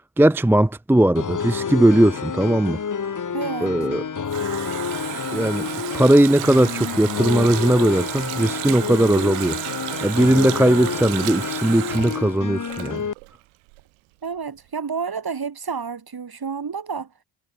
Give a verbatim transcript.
Gerçi mantıklı bu arada. Riski bölüyorsun, tamam mı? Ee, He. Yani parayı ne kadar çok yatırım aracına bölersen riskin o kadar azalıyor. Ya birinde kaybetsen bile ikisinde üçünde kazanıyorsun yani. Evet. Ya bu arada hepsi artıyor şu anda da.